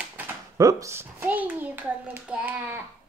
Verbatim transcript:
Oops. Then you're gonna get